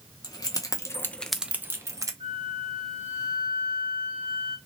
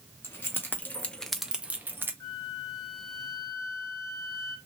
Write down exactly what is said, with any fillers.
(no speech)